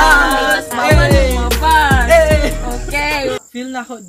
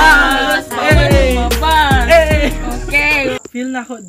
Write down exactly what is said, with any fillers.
May kasama ng mabang. Okay. Feel na ko.